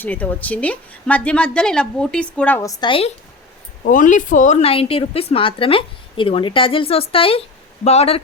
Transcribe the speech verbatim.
అయితే వచ్చింది. మధ్య మధ్యలో ఇలా బూటీస్ కూడా వస్తాయి. ఓన్లీ ఫోర్ నైంటీ రూపీస్ మాత్రమే. ఇదిగోండి టజిల్స్ వస్తాయి. బార్డర్